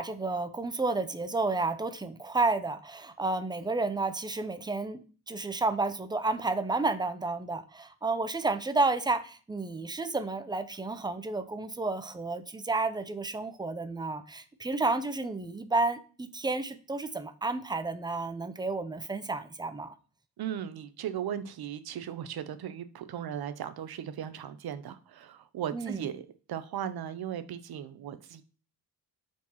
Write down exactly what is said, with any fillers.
这个工作的节奏呀都挺快的，呃，每个人呢，其实每天就是上班族都安排的满满当当的。呃，我是想知道一下，你是怎么来平衡这个工作和居家的这个生活的呢？平常就是你一般一天是都是怎么安排的呢？能给我们分享一下吗？嗯，你这个问题其实我觉得对于普通人来讲都是一个非常常见的。我自嗯。己的话呢，因为毕竟我自己